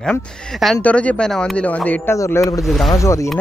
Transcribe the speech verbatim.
And தொடர்ச்சி இப்போ நான் வந்து இதில் வந்து எட்டாவது ஒரு லெவல் கொடுத்துருக்காங்க. ஸோ அது என்ன